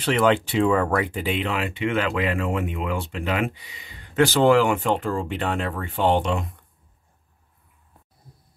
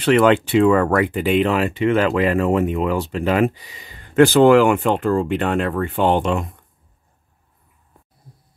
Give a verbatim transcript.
I like to uh, write the date on it too, that way I know when the oil's been done. This oil and filter will be done every fall though.